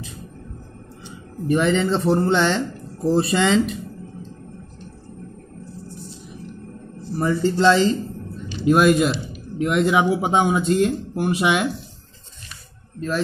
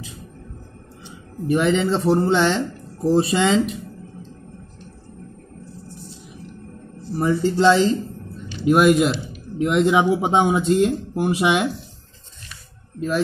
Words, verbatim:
Dividend का formula है quotient multiply divisor. Divisor आपको पता होना चाहिए कौन सा है। डिवाइजर